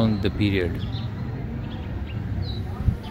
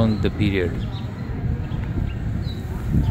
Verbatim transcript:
on the period.